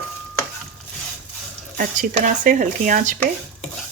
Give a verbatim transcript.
अच्छी तरह से हल्की आंच पे